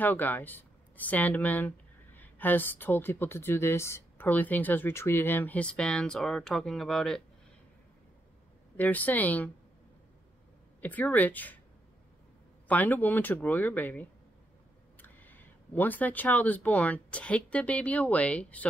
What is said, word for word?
how, guys, Sandman has told people to do this. Pearly Things has retweeted him. His fans are talking about it. They're saying, if you're rich, find a woman to grow your baby. Once that child is born, take the baby away. So